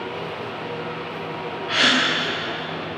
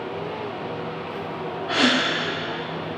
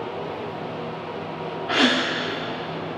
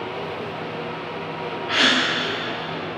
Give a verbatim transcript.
(no speech)